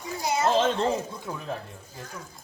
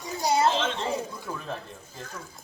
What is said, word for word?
근데요? 어, 아니 너무 그렇게 올리면 안 돼요. 네, 좀